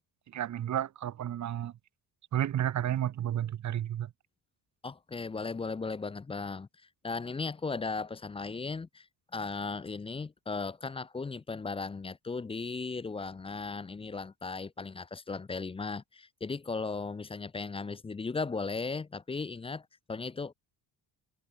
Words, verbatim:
Jika Amin dua, kalaupun memang sulit mereka katanya mau coba bantu cari juga. Oke, boleh, boleh, boleh banget, Bang. Dan ini aku ada pesan lain. Eh, ini eh, kan aku nyimpen barangnya tuh di ruangan ini lantai paling atas di lantai lima. Jadi kalau misalnya pengen ngambil sendiri juga boleh, tapi ingat, soalnya itu